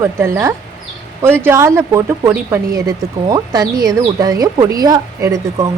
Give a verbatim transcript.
வத்தலை ஒரு ஜாரில் போட்டு பொடி பண்ணி எடுத்துக்குவோம். தண்ணி எதுவும் ஊட்டாதீங்க, பொடியாக எடுத்துக்கோங்க.